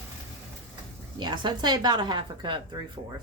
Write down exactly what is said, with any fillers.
Yeah, so I'd say about a half a cup, three-fourths.